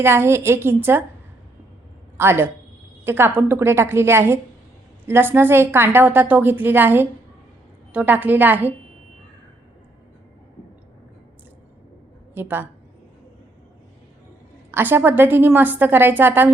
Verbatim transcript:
आहे एक इंच आलं ते कापून तुकडे टाकलेले आहेत. लसणाचा एक कांदा होता तो घेतलेला आहे, तो टाकलेला आहे. हे पहा, अशा पद्धतीने मस्त करायचं. आता